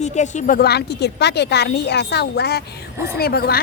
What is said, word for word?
कि शिव भगवान की कृपा के कारण ही ऐसा हुआ है। उसने भगवान